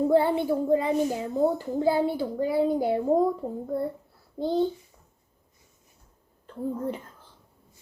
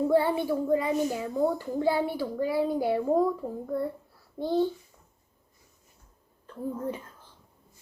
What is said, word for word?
동그라미 동그라미 네모 동그라미 동그라미 네모 동그라미 동그라미